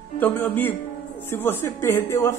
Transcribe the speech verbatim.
Então, meu amigo, se você perdeu a